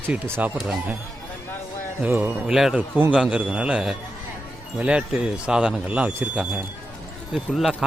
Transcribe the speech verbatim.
வச்சுக்கிட்டு சாப்பிட்றாங்க. விளையாடுற பூங்காங்கிறதுனால விளையாட்டு சாதனங்கள்லாம் வச்சுருக்காங்க. இது ஃபுல்லாக